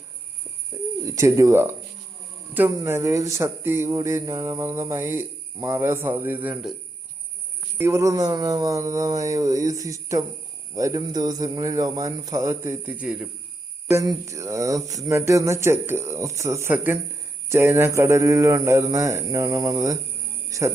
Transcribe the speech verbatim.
ചെല്ലുക. ഏറ്റവും നിലയിൽ ശക്തി കൂടിയ ന്യൂനമർദ്ദമായി മാറാൻ സാധ്യതയുണ്ട്. തീവ്ര ന്യൂനമർദ്ദമായ ഈ സിസ്റ്റം വരും ദിവസങ്ങളിൽ ഒമാൻ ഭാഗത്ത് എത്തിച്ചേരും. മറ്റൊന്ന് ചെക്ക് സെക്കൻഡ് ചൈന കടലിലുണ്ടായിരുന്ന ന്യൂനമർദ്ദം